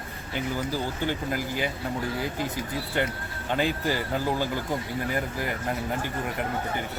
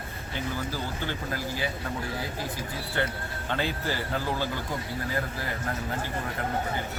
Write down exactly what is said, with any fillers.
எங்களுக்கு வந்து ஒத்துழைப்பு நல்கிய நம்முடைய ஏடிசி ஜீப்ஸ்டன் அனைத்து நல்லுள்ளங்களுக்கும் இந்த நேரத்தில் நாங்கள் நன்றி கூற கடமைப்பட்டிருக்கிறோம்.